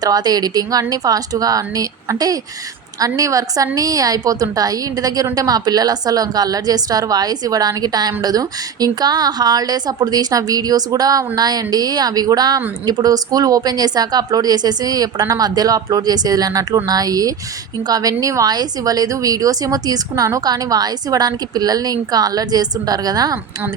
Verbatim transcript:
తర్వాత ఎడిటింగ్ అన్నీ ఫాస్ట్గా అన్నీ అంటే అన్ని వర్క్స్ అన్నీ అయిపోతుంటాయి. ఇంటి దగ్గర ఉంటే మా పిల్లలు అస్సలు ఇంకా అల్లరి చేస్తారు, వాయిస్ ఇవ్వడానికి టైం ఉండదు. ఇంకా హాలిడేస్ అప్పుడు తీసిన వీడియోస్ కూడా ఉన్నాయండి, అవి కూడా ఇప్పుడు స్కూల్ ఓపెన్ చేశాక అప్లోడ్ చేసేసి ఎప్పుడన్నా మధ్యలో అప్లోడ్ చేసేది అన్నట్లు ఉన్నాయి. ఇంకా అవన్నీ వాయిస్ ఇవ్వలేదు, వీడియోస్ ఏమో తీసుకున్నాను కానీ వాయిస్ ఇవ్వడానికి పిల్లల్ని ఇంకా అల్లరి చేస్తుంటారు కదా.